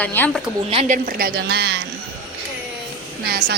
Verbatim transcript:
perkebunan dan perdagangan. Nah,